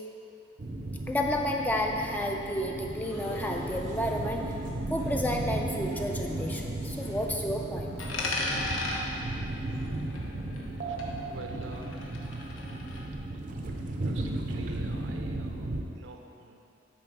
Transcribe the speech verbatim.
Development can help create a cleaner, healthier environment for present and future generations. So, what's your point? Well, uh, absolutely. I, uh, you know,